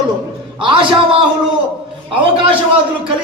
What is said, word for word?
ఆశావాహులు అవకాశవాదులు కలిసి